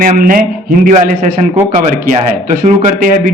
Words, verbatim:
में हमने हिंदी वाले सेशन को कवर किया है। तो शुरू करते हैं।